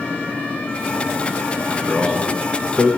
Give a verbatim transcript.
Bra. Cool.